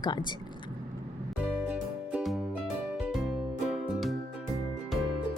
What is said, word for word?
কাজ।